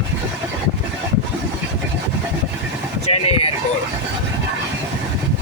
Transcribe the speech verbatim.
Jenny Airport.